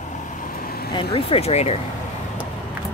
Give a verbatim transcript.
and refrigerator.